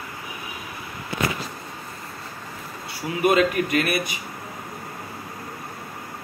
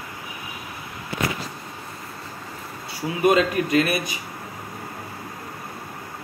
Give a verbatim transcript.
সুন্দর একটি ড্রেনেজ